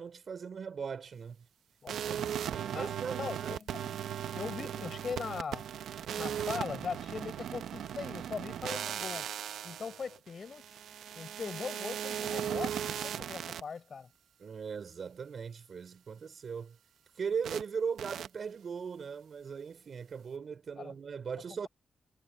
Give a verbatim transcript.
não te fazendo rebote, né? Mas não, não. Eu vi, eu cheguei na, na sala, já tinha meio que acontecido isso aí, eu só vi falando do gol. Então foi pênalti, ele perdeu o gol, foi um essa parte, cara. É, exatamente, foi isso que aconteceu. Porque ele, ele virou o gato e perde gol, né? Mas aí, enfim, acabou metendo cara, no rebote. Eu só